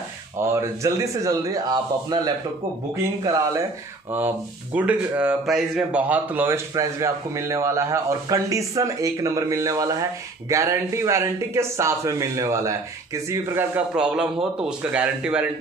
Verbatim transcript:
और जल्दी से जल्दी आप अपना लैपटॉप को बुकिंग करा लें। गुड प्राइस में, बहुत लोवेस्ट प्राइस में आपको मिलने वाला है और कंडीशन एक नंबर मिलने वाला है, गारंटी वारंटी के साथ में मिलने वाला है। किसी भी प्रकार का प्रॉब्लम हो तो उसका गारंटी वारंटी